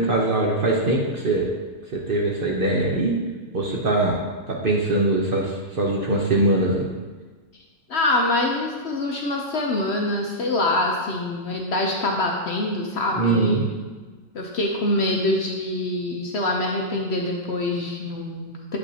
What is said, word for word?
Casal, já faz tempo que você, que você teve essa ideia aí? Ou você tá, tá pensando essas, essas últimas semanas aí? Ah, mas essas últimas semanas, sei lá, assim, a idade tá batendo, sabe? Uhum. Eu fiquei com medo de, sei lá, me arrepender depois de não